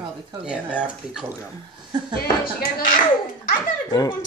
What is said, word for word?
Probably coconut. Yeah, that'd be coconut. Yeah, she got a good one. I got a good one.